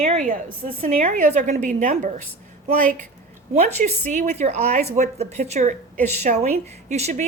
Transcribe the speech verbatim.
scenarios. The scenarios are going to be numbers. Like, once you see with your eyes what the picture is showing, you should be